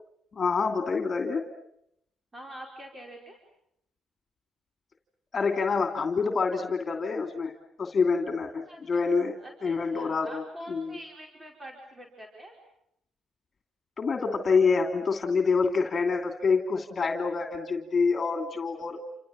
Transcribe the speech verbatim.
हाँ हाँ, बताइए बताइए। हाँ हाँ, आप क्या कह रहे थे? अरे क्या नाम है, हम भी तो पार्टिसिपेट कर रहे हैं उसमें, उस इवेंट में, अच्छा जो अच्छा। अच्छा इवेंट अच्छा। हो रहा था। आप कौन हम्म, से इवेंट में पार्टिसिपेट कर रहे हैं? तुम्हें तो पता ही है, हम तो सन्नी देओल के फैन है, उसके कुछ डायलॉग है, जिद्दी और जोर।